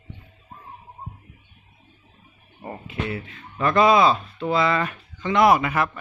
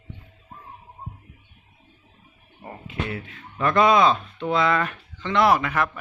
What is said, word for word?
โอเคแล้วก็ตัวข้างนอกนะครับ